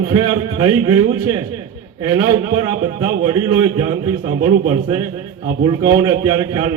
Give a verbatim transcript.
ફેર થઈ ગયું છે એના ઉપર આ બધા વડીલોએ ધ્યાનથી સાંભળવું પડશે. આ ભૂલકાઓને અત્યારે ખ્યાલ